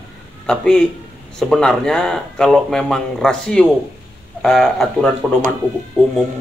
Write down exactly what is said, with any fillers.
Tapi sebenarnya kalau memang rasio uh, aturan pedoman umum